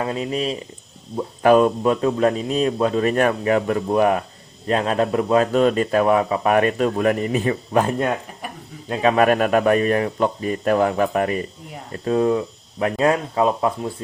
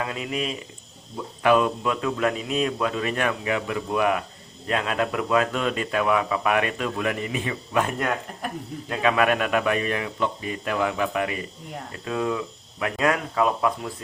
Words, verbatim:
Tangan ini tahu buah tuh bulan ini buah duriannya nggak berbuah. Yang ada berbuah itu di Tewang Papari itu bulan ini banyak. Yang kemarin ada Bayu yang vlog di Tewang Papari. Iya. Itu banyak kalau pas musim